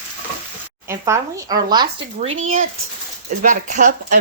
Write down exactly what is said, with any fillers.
And finally, our last ingredient is about a cup of